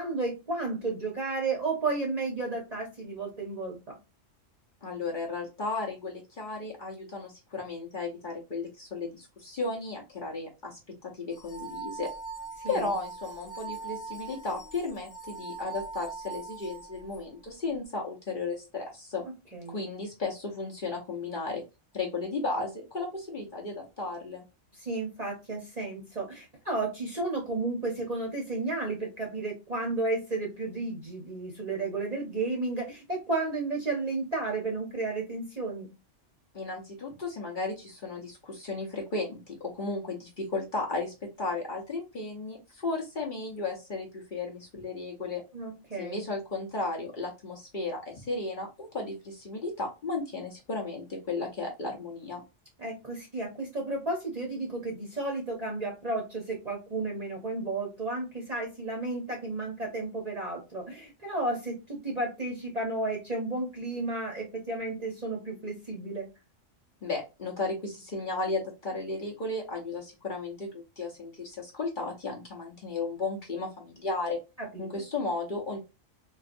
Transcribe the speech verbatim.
quando e quanto giocare o poi è meglio adattarsi di volta in volta? Allora, in realtà regole chiare aiutano sicuramente a evitare quelle che sono le discussioni, a creare aspettative condivise. Sì. Però, insomma, un po' di flessibilità permette di adattarsi alle esigenze del momento senza ulteriore stress. Ok. Quindi spesso funziona combinare regole di base con la possibilità di adattarle. Sì, infatti ha senso. Però ci sono comunque, secondo te, segnali per capire quando essere più rigidi sulle regole del gaming e quando invece allentare per non creare tensioni? Innanzitutto, se magari ci sono discussioni frequenti o comunque difficoltà a rispettare altri impegni, forse è meglio essere più fermi sulle regole. Ok. Se invece al contrario l'atmosfera è serena, un po' di flessibilità mantiene sicuramente quella che è l'armonia. Ecco, sì, a questo proposito io ti dico che di solito cambio approccio se qualcuno è meno coinvolto, anche sai, si lamenta che manca tempo per altro, però se tutti partecipano e c'è un buon clima, effettivamente sono più flessibile. Beh, notare questi segnali e adattare le regole aiuta sicuramente tutti a sentirsi ascoltati e anche a mantenere un buon clima familiare. In Capito? questo modo ognuno